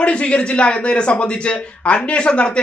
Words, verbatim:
സ്വീകരിച്ചില്ല എന്നതിനെ സംബന്ധിച്ച് അന്വേഷണം നടത്തിയ